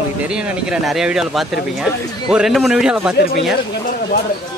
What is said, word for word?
உங்களுக்கு தெரியும் நினைக்கிறேன், நிறைய வீடியோவில் பார்த்துருப்பீங்க, ஒரு ரெண்டு மூணு வீடியோவில் பார்த்துருப்பீங்க.